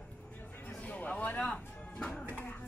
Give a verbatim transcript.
Ah voilà.